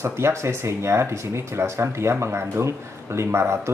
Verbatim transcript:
Setiap cc-nya di sini jelaskan dia mengandung lima ratus